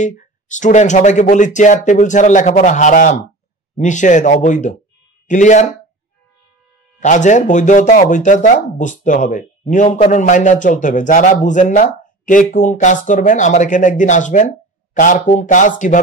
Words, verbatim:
Student সবাইকে বলি chair table ছাড়া লেখাপড়া হারাম, নিষেধ, অবৈধ। ক্লিয়ার? কাজের বৈধতা অবৈধতা বুঝতে হবে, নিয়ম কানুন মাইনা চলতে হবে। যারা বুঝেন না কে কোন কাজ করবেন, আমার এখানে একদিন আসবেন, কার কোন কাজ কিভাবে